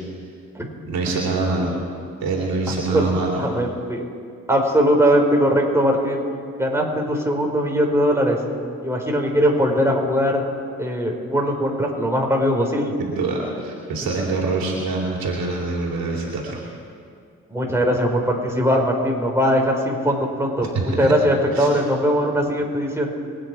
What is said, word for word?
No hizo nada malo. Él no hizo nada malo. Absolutamente, absolutamente correcto, Martín. Ganaste tu segundo millón de dólares. Imagino que quieres volver a jugar eh, World of Warcraft lo más rápido posible. Sin duda, está haciendo me da muchas ganas de volver a visitarlo. Muchas gracias por participar, Martín. Nos va a dejar sin fondos pronto. Muchas gracias, espectadores. Nos vemos en una siguiente edición.